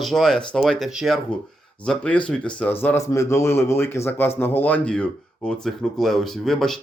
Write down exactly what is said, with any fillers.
Ставайте в чергу, записуйтеся. Зараз ми долили великий заклад на Голландію у цих нуклеусів. Вибачте.